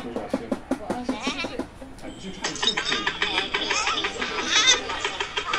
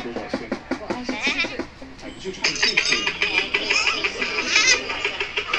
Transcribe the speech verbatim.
说我先。我二十七岁。哎，就是就是。